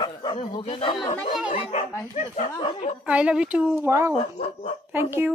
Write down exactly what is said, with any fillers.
हो गया ना। I love you to. Wow, thank you.